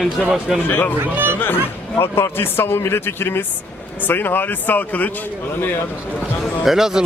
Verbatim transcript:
İlçe Başkanım Bey. AK Parti İstanbul Milletvekilimiz Sayın Halis Sağ Kılıç. Elazığ